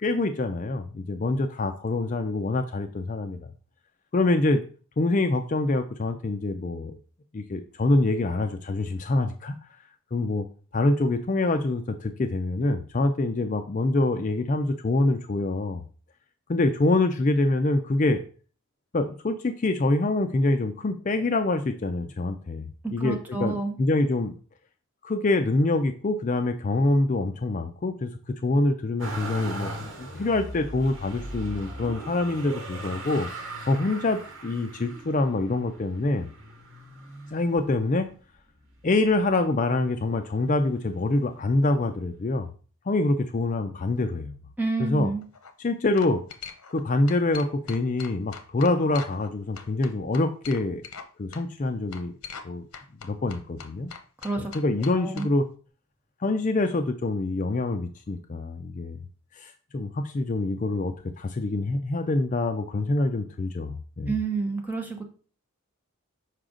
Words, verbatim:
꿰고 있잖아요. 이제 먼저 다 걸어온 사람이고 워낙 잘했던 사람이라. 그러면 인제 동생이 걱정돼 갖고 저한테 인제 뭐 이렇게 저는 얘기를 안 하죠, 자존심 상하니까. 그럼 뭐 다른 쪽에 통해 가지고서 듣게 되면은 저한테 인제 막 먼저 얘기를 하면서 조언을 줘요. 근데 조언을 주게 되면은 그게 그러니까 솔직히 저희 형은 굉장히 좀 큰 백이라고 할 수 있잖아요, 저한테. 음 이게 그러니까 그렇죠. 굉장히 좀 크게 능력 있고 그다음에 경험도 엄청 많고 그래서 그 조언을 들으면 굉장히 뭐 필요할 때 도움을 받을 수 있는 그런 사람인데도 불구하고 저 혼자 이 질투랑 막 이런 것 때문에 쌓인 것 때문에 A를 하라고 말하는 게 정말 정답이고 제 머리로 안다고 하더라도요. 형이 그렇게 조언을 하면 반대로 해요. 그래서 음. 실제로 그 반대로 해 갖고 괜히 막 돌아, 돌아 가 가지고선 굉장히 좀 어렵게 그 성취를 한 적이 뭐 몇 번 있거든요. 어 그러니까 이런 그러셨군요. 식으로 현실에서도 좀 이 영향을 미치니까 이게 좀 확실히 좀 '이거를 어떻게 다스리긴 해 해야 된다.' 뭐 그런 생각이 좀 들죠. 네. 음 그러시고